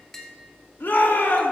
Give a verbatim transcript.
(no speech)